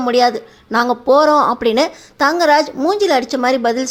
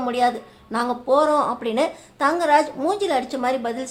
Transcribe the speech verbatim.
முடியாது, நாங்கள் போகிறோம் அப்படின்னு தங்கராஜ் மூஞ்சில் அடித்த மாதிரி பதில்